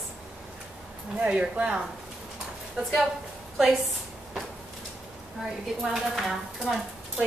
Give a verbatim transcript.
Yeah, you're a clown. Let's go. Place. All right, you're getting wound up now. Come on.